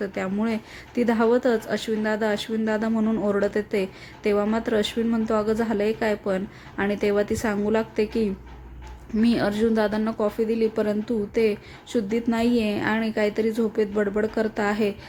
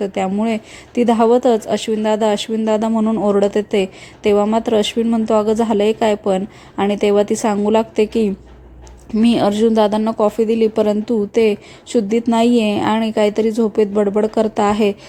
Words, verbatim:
त्यामुळे ती धावतच अश्विनदादा अश्विनदादा म्हणून ओरडत येते. तेव्हा मात्र अश्विन म्हणतो, अगं झालंय काय पण? आणि तेव्हा ती सांगू लागते की मी अर्जुन दादांना कॉफी दिली परंतु ते शुद्धीत नाही आहे आणि काहीतरी झोपेत बडबड करता आहे.